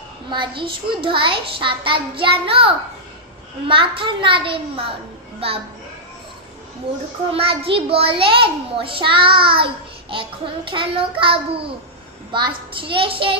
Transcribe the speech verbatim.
মাঝি সুধয় সাঁতার জানো, মাথা নাড়েন বাবু। মূর্খ মাঝি বলেন মশাই এখন কেন কাবু, বাঁচছে সে